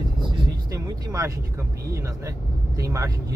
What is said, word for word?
Esses vídeos tem muita imagem de Campinas, né? Tem imagem de